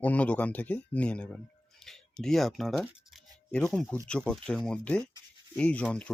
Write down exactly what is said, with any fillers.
অন্য দোকান থেকে নিয়ে নেবেন। দিয়ে আপনারা এরকম ভূর্জপত্রের মধ্যে এই যন্ত্র